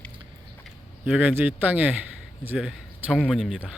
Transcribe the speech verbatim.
여기가 이제 이 땅의 이제 정문입니다.